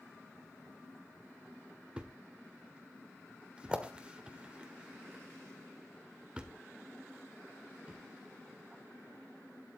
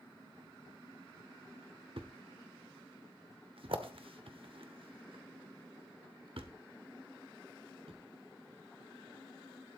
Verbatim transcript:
(no speech)